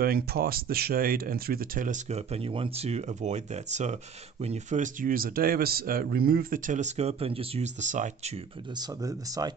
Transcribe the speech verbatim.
going past the shade and through the telescope, and you want to avoid that. So when you first use a Davis, uh, remove the telescope and just use the sight tube. The, the, the sight